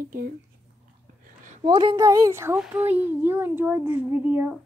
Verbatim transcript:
Well then guys, hopefully you enjoyed this video.